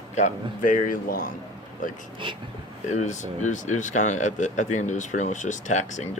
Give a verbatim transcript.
got very long. Like, it was, it was, it was kind of, at the at the end, it was pretty much just taxing